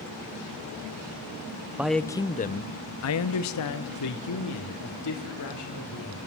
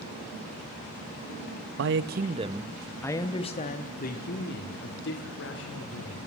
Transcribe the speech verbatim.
By a kingdom, I understand the union of different rational beings.